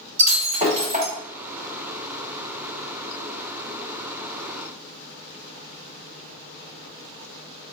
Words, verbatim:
(no speech)